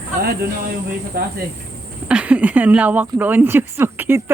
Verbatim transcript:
Ah, doon ako yung bay sa taas eh. Ang lawak doon, Diyos, makita.